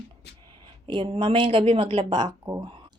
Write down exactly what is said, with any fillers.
Yun, mamayang gabi maglaba ako.